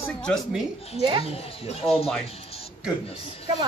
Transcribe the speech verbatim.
Just me? Yeah. Oh my goodness. Come on.